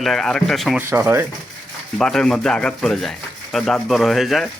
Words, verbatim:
আরেকটা সমস্যা হয়, বাটের মধ্যে আঘাত পড়ে যায়, দাঁত বড় হয়ে যায়।